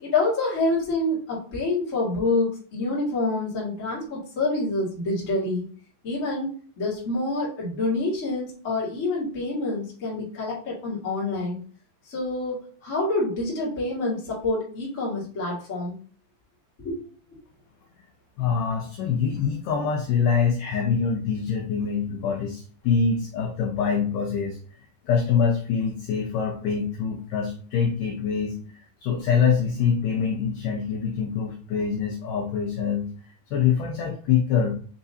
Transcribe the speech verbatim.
It also helps in uh, paying for books, uniforms, and transport services digitally. Even the small donations or even payments can be collected on online. So, how do digital payments support e-commerce platform? Uh, so e- e-commerce relies heavily on digital payments because it speeds up the buying process. Customers feel safer paying through trusted gateways. So sellers receive payment instantly, which improves business operations. So refunds are quicker